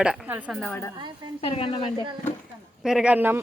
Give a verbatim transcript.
అలసంద వడ పెరగన్నం అండి పెరగన్నం